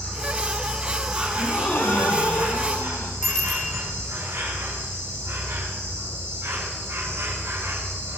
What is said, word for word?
(no speech)